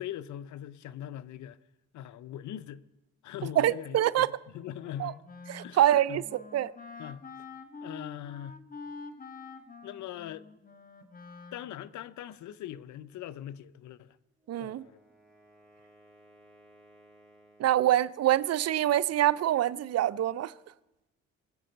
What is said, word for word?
飞的时候，他是想到了那个啊、呃、蚊子。好有意思，对。嗯呃，那么当然当当时是有人知道怎么解读的。嗯。那蚊蚊子是因为新加坡蚊子比较多吗？